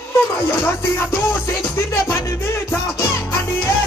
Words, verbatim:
Mama, you don't see a two sixty up on the meter. And the